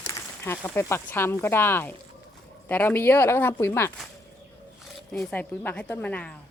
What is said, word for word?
หักเอาไปปักชำก็ได้แต่เรามีเยอะแล้วก็ทำปุ๋ยหมักนี่ใส่ปุ๋ยหมักให้ต้นมะนาว